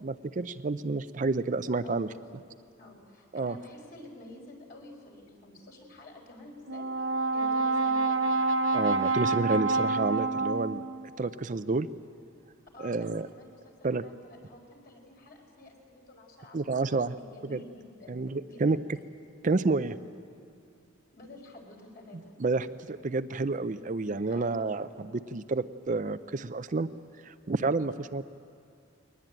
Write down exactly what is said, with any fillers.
ما افتكرش خالص إن أنا شُفت حاجة زي كده أو سمعت عنه. آه، أنا آه. باحس اللي اتميزت أوي في الخمستاشر حلقة كمان بالذات هي دنيا سمير غانم. آه، دنيا سمير غانم الصراحة عملت اللي هو ال التلات قصص دول آه، بس آآ كمان مسلسل تلات كان هو كان تلاتين حلقة بس هي قسمتهم عشرة، عشان اتناشر جزء بجد كان كان كان لذيذ. ك كان اسمه إيه؟ بدل الحدوتة تلاتة. بجد بجد حلو أوي، أوي، يعني أنا آه، حبيت التلات قصص أصلًا، وفعلًا ما فيهوش مط